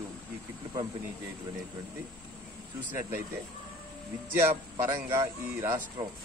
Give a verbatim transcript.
ఈ కిట్లు పంపిణీ చేయడం అనేటువంటి చూసినట్లయితే విద్యాపరంగా ఈ రాష్ట్రం